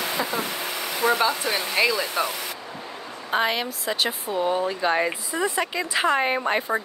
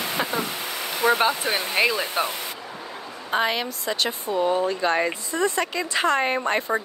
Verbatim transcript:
We're about to inhale it though. I am such a fool, you guys. This is the second time I forgot